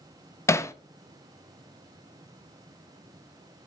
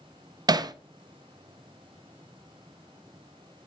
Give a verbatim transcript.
(no speech)